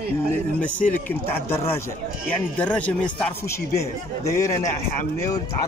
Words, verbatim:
المسالك نتاع الدراجه، يعني الدراجه ما يستعرفوش بها، داير انا عاملاه